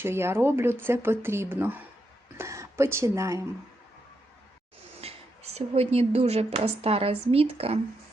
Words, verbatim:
що я роблю, це потрібно. Починаємо. Сьогодні дуже проста розмітка.